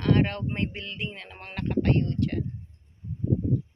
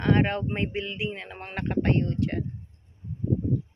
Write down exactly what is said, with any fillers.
araw may building na namang nakatayo dyan.